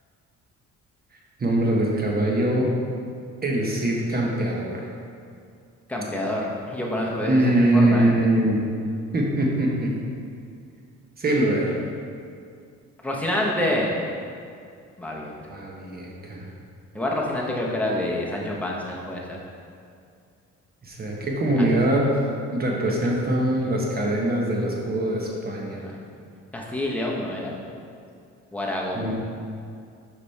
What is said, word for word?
Nombre del caballo, el Cid Campeador. Campeador. Yo conozco ese de Fortnite. Silver. Rocinante. Babieca. Babieca. Igual Rocinante creo que era de Sancho Panza, no puede ser. Dice, ¿qué comunidad representan las cadenas del escudo de España? Castilla y León, ¿no era? O Aragón.